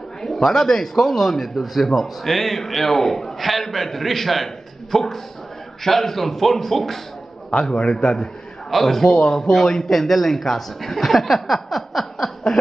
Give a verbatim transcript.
Parabéns, qual o nome dos irmãos? É o Herbert Richard Fuchs, Charleston von Fuchs. Ah, verdade. Eu vou, vou entender lá em casa.